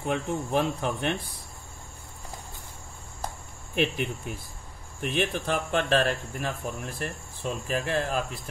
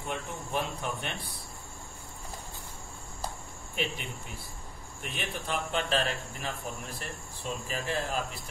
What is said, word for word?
Equal to one thousand eighty rupees. तो ये तो था आपका डायरेक्ट बिना फॉर्मूले से सोल्व किया गया। आप इस